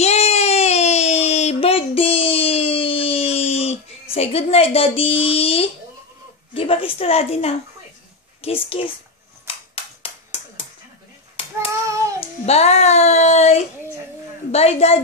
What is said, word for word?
Yay! Birthday! Say good night, Daddy. Give a kiss to Daddy now. Kiss, kiss. Bye. Bye. Bye, Daddy.